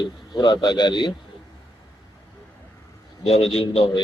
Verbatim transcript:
Murata Gari, Diallo Jingdong